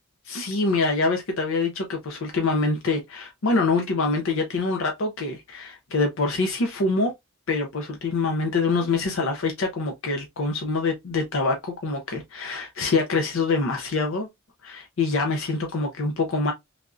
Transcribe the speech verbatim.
Sí, mira, ya ves que te había dicho que pues últimamente, bueno, no últimamente, ya tiene un rato que, que de por sí sí fumo, pero pues últimamente de unos meses a la fecha como que el consumo de, de tabaco como que sí ha crecido demasiado y ya me siento como que un poco mal.